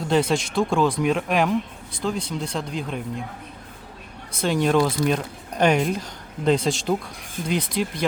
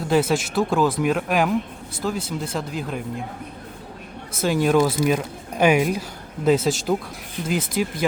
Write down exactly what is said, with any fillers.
десять штук, розмір М, сто вісімдесят дві гривні. Синій розмір L, десять штук, двісті п'ять.